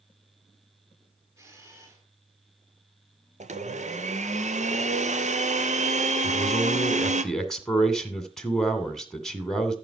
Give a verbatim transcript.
It was only at the expiration of two hours that she roused